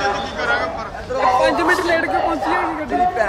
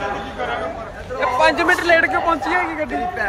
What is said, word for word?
पांच minute late के पहुंची है गड्डी।